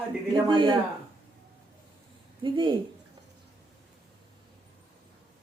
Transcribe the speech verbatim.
दीदीला माझ्या दीदी